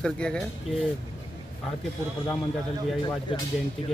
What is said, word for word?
कर किया गया। ये भारतीय पूर्व प्रधानमंत्री अटल बिहारी वाजपेयी की जयंती के